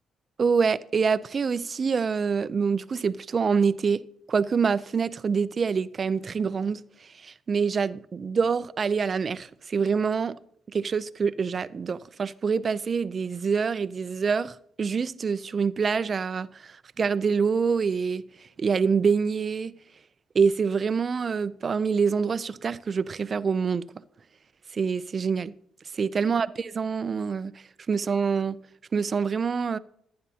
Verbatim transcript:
Ouais et après aussi, heu, bon du coup c'est plutôt en été, quoique ma fenêtre d'été elle est quand même très grande, mais j'adore aller à la mer. C'est vraiment quelque chose que j'adore. Enfin je pourrais passer des heures et des heures juste sur une plage à regarder l'eau et et aller me baigner et c'est vraiment, heu, parmi les endroits sur terre que je préfère au monde, quoi. C'est c'est génial. C'est tellement apaisant, heu, je me sens je me sens vraiment, heu